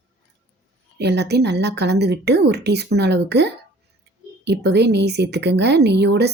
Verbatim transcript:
எல்லாத்தையும் நல்லா கலந்து விட்டு ஒரு டீஸ்பூன் அளவுக்கு இப்போவே நெய் சேர்த்துக்கோங்க. நெய்யோடு